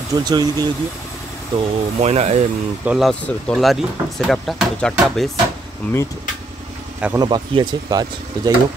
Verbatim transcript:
চলছে ওইদিকে যদিও। তো ময়না তল্লা তল্লারি সেট আপটা চারটা বেশ মিট এখনও বাকি আছে কাজ। তো যাই হোক